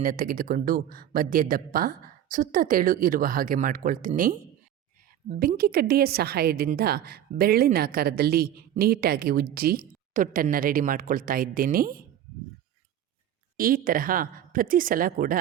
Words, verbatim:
ತೆಗೆದುಕೊಂಡು ಮಧ್ಯೆ ದಪ್ಪ ಸುತ್ತ ತೆಳು ಇರುವ ಹಾಗೆ ಮಾಡ್ಕೊಳ್ತೀನಿ. ಬೆಂಕಿ ಕಡ್ಡಿಯ ಸಹಾಯದಿಂದ ಬೆರಳಿನ ಆಕಾರದಲ್ಲಿ ನೀಟಾಗಿ ಉಜ್ಜಿ ತೊಟ್ಟನ್ನು ರೆಡಿ ಮಾಡ್ಕೊಳ್ತಾ ಇದ್ದೇನೆ. ಈ ತರಹ ಪ್ರತಿ ಸಲ ಕೂಡ